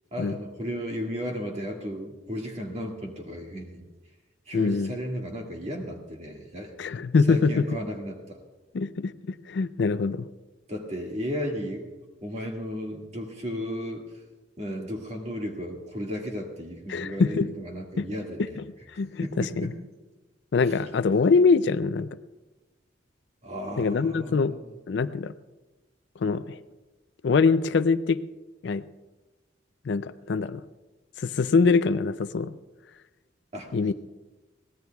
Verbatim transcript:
あと、これを読み終わるまであとごじかん何分とかいうふうに表示されるのがなんか嫌になってね、や最近は買わなくなった。なるほど。だって エーアイ にお前の読書、うん読破能力はこれだけだっていうふうに言われるのがなんか嫌でね。確かに。まあなんか、あと終わり見えちゃうの、なんか。あなんかだんだんその、なんて言うんだろう。この、え終わりに近づいて、はい、なんか、なんだろうな。す進んでる感がなさそうなあ、意味。